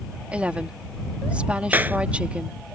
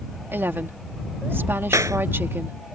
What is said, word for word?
eleven. Spanish fried chicken.